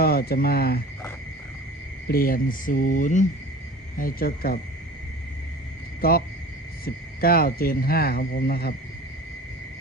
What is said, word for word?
ก็จะมาเปลี่ยนศูนย์ให้เจ้ากับก๊อกสิบเก้าเจนห้าของผมนะครับ